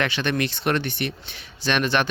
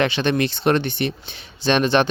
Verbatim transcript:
একসাথে মিক্স করে দিছি যাতে